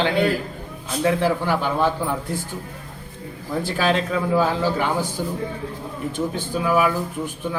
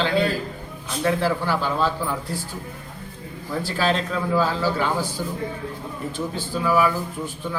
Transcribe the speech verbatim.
అందరి తరఫున పరమాత్మను అర్థిస్తూ మంచి కార్యక్రమ నిర్వహణలో గ్రామస్తులు ఈ చూపిస్తున్న వాళ్ళు చూస్తున్న